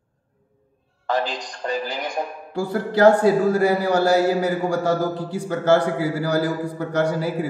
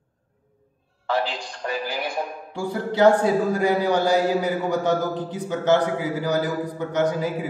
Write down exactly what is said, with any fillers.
हाँ जी खरीद लेंगे सर। तो सर क्या शेड्यूल रहने वाला है ये मेरे को बता दो कि किस प्रकार से खरीदने वाले हो, किस प्रकार से नहीं खरीद